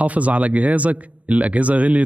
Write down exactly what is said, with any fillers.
حافظ على جهازك، الأجهزة غليت